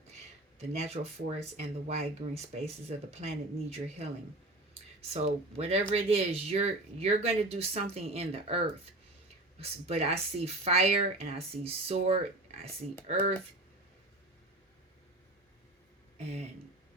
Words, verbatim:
The natural forests and the wide green spaces of the planet need your healing. So whatever it is, you're you're going to do something in the earth. But I see fire and I see sword. I see earth. And